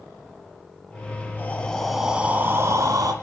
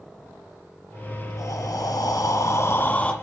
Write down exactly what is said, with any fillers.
(no speech)